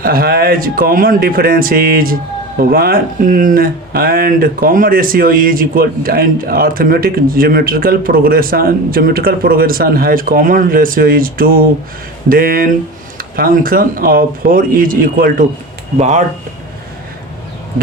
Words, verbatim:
has common difference is one and common ratio is equal, and arithmetic geometrical progression geometrical progression has common ratio is two, then function of four is equal to what?